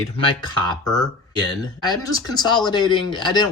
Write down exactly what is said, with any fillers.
my copper in. I'm just consolidating. I didn't